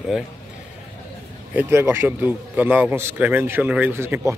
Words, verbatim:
Né? A gente vai gostando do canal, vão se inscrevendo, deixando no vídeo, vocês que importam.